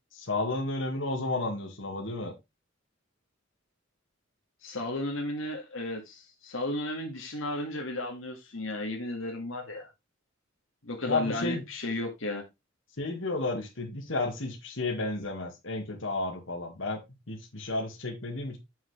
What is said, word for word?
Sağlığın önemini o zaman anlıyorsun ama değil mi? Sağlığın önemini evet. Sağlığın önemini dişini ağrınca bile anlıyorsun ya. Yemin ederim var ya. O kadar Ya bu lanet şey bir şey yok ya. şey diyorlar işte diş ağrısı hiçbir şeye benzemez. En kötü ağrı falan. Ben hiç diş ağrısı çekmediğim için